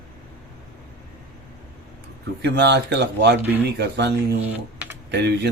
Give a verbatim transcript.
क्योंकि मैं आजकल अखबार भी नहीं करता नहीं हूँ, टेलीविज़न